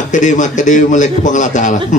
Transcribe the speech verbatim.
Akademi akademi melek Allah Ta'ala.